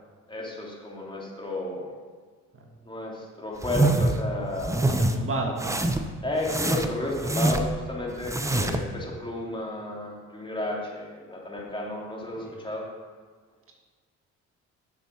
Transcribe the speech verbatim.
Eso es como nuestro, nuestro fuerte, o sea... Tumbado. Eh, sí, sobre los tumbados, justamente, eh, Peso Pluma, Junior H, Natanael Cano, ¿no se los has escuchado?